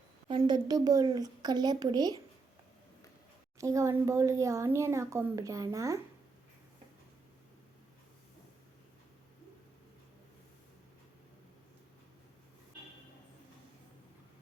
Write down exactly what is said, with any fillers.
ಒಂದು ದೊಡ್ಡ ಬೌಲ್ ಕಡಲೆಪುರಿ. ಈಗ ಒಂದು ಬೌಲ್ಗೆ ಆನಿಯನ್ ಹಾಕೊಂಡ್ಬಿಡೋಣ.